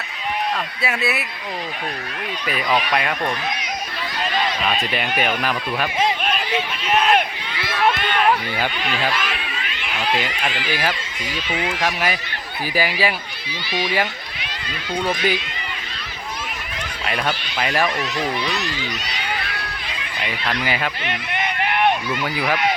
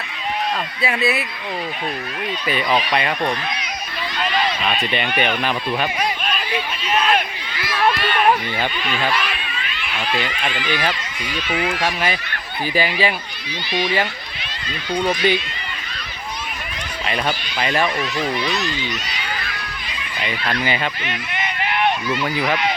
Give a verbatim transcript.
อ้าวแย่งกันเองอีกโอ้โหเตะออกไปครับผมอ่าสีแดงเตะออกหน้าประตูครับนี่ครับนี่ครับเอาเตะอัดกันเองครับสีชมพูทำไงสีแดงแย่งสีชมพูเลี้ยงสีชมพูหลบดีไปแล้วครับไปแล้วโอ้โหไปทำไงครับรวมกันอยู่ครับ